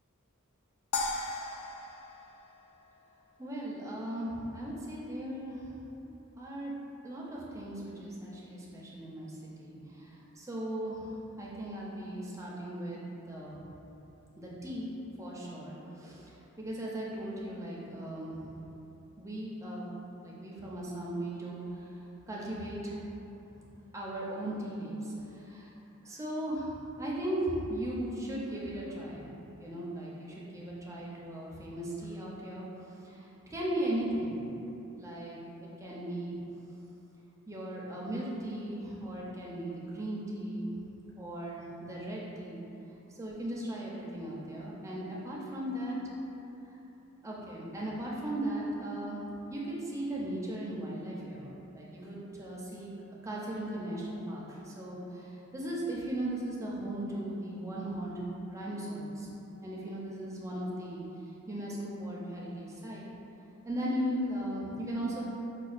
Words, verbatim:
Well, uh, I would say there are a lot of things which is actually special in my city. So I think I'll be starting with the the tea for sure, because as I told you, like um, we uh, like we from Assam, we do cultivate our own tea leaves. So I think you should give it a try. You know, like you should give a try to our famous tea out here. It can be anything. Like it can be your uh, milk tea, or it can be the green tea, or the red tea. So you can just try everything out there. And apart from that, okay, and apart from that, uh, you could see the nature and wildlife here. Like you could uh, see Kaziranga National Park. So this is, if you know, this is the home to the one-horned rhinoceros, and if you know, this is one of the UNESCO World Heritage Site. And then you, uh, you can also